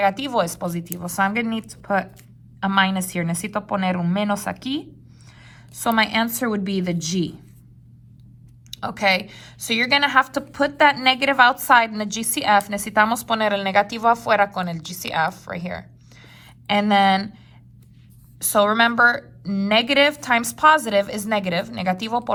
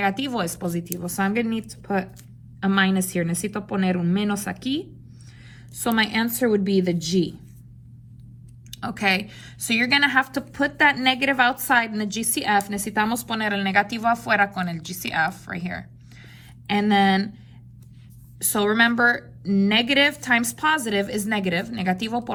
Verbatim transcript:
negativo es positivo. So I'm going to need to put a minus here. Necesito poner un menos aquí. So my answer would be the G. Okay, so you're going to have to put that negative outside in the G C F. Necesitamos poner el negativo afuera con el G C F right here. And then, so remember, negative times positive is negative. Negativo por